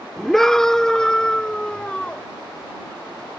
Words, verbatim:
No!